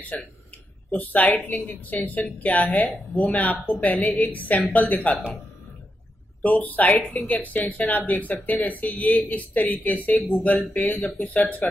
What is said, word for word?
तो site link extension क्या है वो मैं आपको पहले एक सैंपल दिखाता हूँ। तो साइट लिंक एक्सटेंशन आप देख सकते हैं, जैसे ये इस तरीके से गूगल पे जब कोई सर्च कर